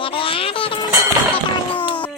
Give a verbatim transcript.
Ada ada ada